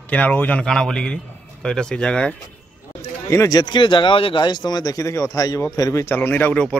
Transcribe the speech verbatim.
किना रोजन काना बोली तो ये से जगह है इनो जेतकी जगह अच्छे गाइस तुम देखी देखी अथा हो फिर भी चलो नीरा गोटे ऊपर